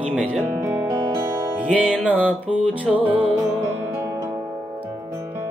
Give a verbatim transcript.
E major. ये ना पूछो